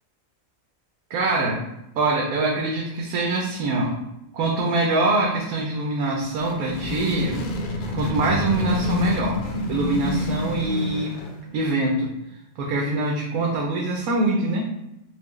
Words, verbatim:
Cara, olha, eu acredito que seja assim, ó. Quanto melhor a questão de iluminação para ti, quanto mais iluminação, melhor. Iluminação e, e vento. Porque afinal de contas, a luz é saúde, né?